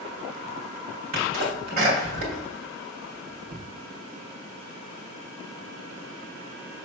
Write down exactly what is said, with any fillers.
(no speech)